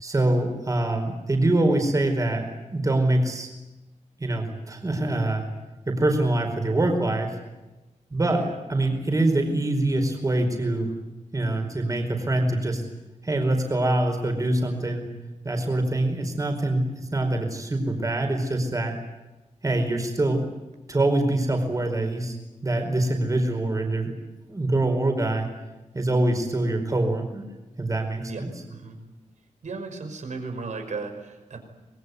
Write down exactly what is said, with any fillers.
So um, they do always say that don't mix, you know, uh, your personal life with your work life. But I mean, it is the easiest way to, you know, to make a friend to just, hey, let's go out, let's go do something, that sort of thing. It's nothing. It's not that it's super bad. It's just that, hey, you're still to always be self-aware that he's that this individual or girl or guy is always still your coworker, if that makes Yeah. sense. Yeah, it makes sense. So maybe more like a, a